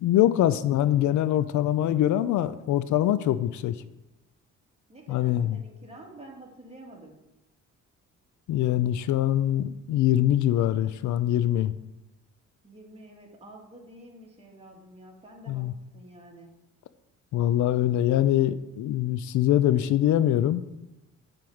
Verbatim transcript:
Yok aslında hani genel ortalamaya göre ama ortalama çok yüksek. Ne kadar Hani senin kiran? Ben hatırlayamadım. yani şu an yirmi civarı, şu an yirmi. yirmi, evet, az da değilmiş evladım ya. Sen de haklısın yani. Vallahi öyle. Yani e, size de bir şey diyemiyorum.